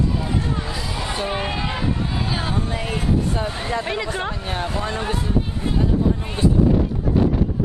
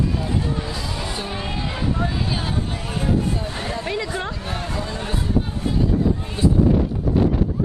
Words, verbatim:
Tapos, so, ang may, sa, ay, nag-crack? Kung anong gusto, kung anong gusto